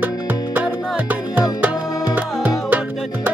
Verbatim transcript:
(no speech)